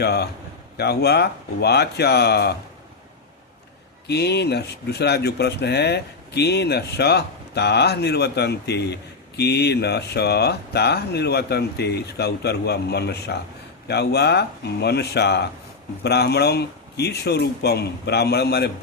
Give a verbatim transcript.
क्या हुआ? वाचा। केन, दूसरा जो प्रश्न है, केन सह ताः निर्वर्तन्ते, केन सह ताः निर्वर्तन्ते, इसका उत्तर हुआ मनसा। क्या हुआ? मनसा। ब्राह्मणम की स्वरूपम, ब्राह्मणम माने